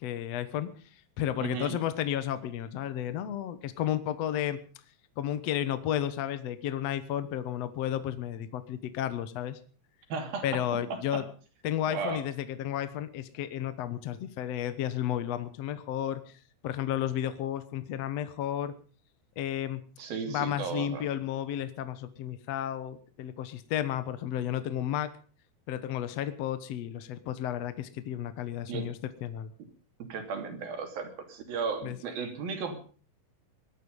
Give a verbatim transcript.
que iPhone, pero porque uh-huh. todos hemos tenido esa opinión, ¿sabes? De no, que es como un poco de, como un quiero y no puedo, ¿sabes? De quiero un iPhone, pero como no puedo, pues me dedico a criticarlo, ¿sabes? Pero yo tengo iPhone y desde que tengo iPhone es que he notado muchas diferencias, el móvil va mucho mejor, por ejemplo, los videojuegos funcionan mejor, eh, sí, va sí, más todo, limpio ¿no? el móvil, está más optimizado, el ecosistema, por ejemplo, yo no tengo un Mac, pero tengo los AirPods y los AirPods la verdad que es que tienen una calidad de sonido excepcional. Yo también tengo los AirPods. Yo, el único